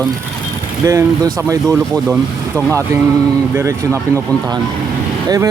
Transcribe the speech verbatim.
Then doon sa may dulo po doon, itong ating direksyon na pinupuntahan, eh may